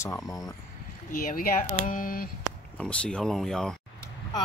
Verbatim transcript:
something on it. Yeah, we got um. I'm gonna see. Hold on, y'all.